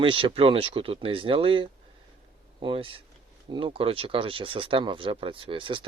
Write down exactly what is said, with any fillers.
Ми ще пленочку тут не зняли. Ось. Ну, коротше кажучи, система вже працює. Система